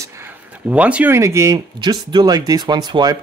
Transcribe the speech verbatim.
Once you're in a game, just do like this, one swipe,